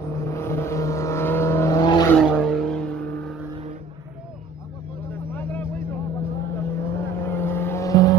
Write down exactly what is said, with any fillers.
(no speech)